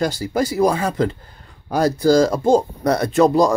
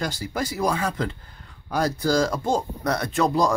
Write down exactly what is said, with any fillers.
Tessie. Basically what happened, I had uh, I bought uh, a job lot